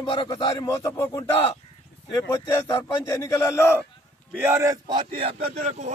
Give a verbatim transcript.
మరొకసారి మోసపోకుండా రేపు వచ్చే సర్పంచ్ ఎన్నికలలో బీఆర్ఎస్ పార్టీ అభ్యర్థులకు